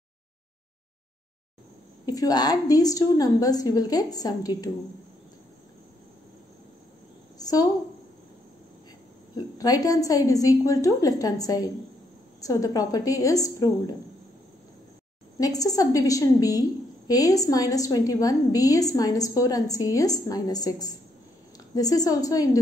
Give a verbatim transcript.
If you add these two numbers, you will get seventy-two. So, right hand side is equal to left hand side. So, the property is proved. Next is subdivision B. A is minus twenty-one, B is minus four and C is minus six. This is also in